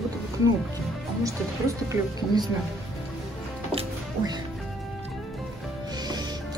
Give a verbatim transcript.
Вот кнопки. А может это просто клепки, не знаю. Ой.